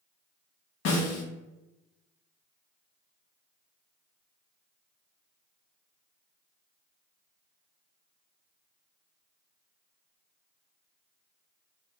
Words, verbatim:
(no speech)